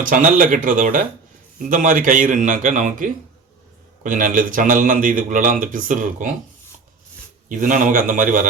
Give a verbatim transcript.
சணலில் கட்டுறதை விட இந்த மாதிரி கயிறுனாக்கா நமக்கு கொஞ்சம் நல்லது. சணல்னால் அந்த இதுக்குள்ளெல்லாம் அந்த பிசுறு இருக்கும், இதுனால் நமக்கு அந்த மாதிரி வராது.